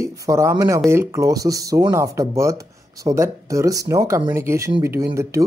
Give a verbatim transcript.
Foramen ovale closes soon after birth so that there is no communication between the two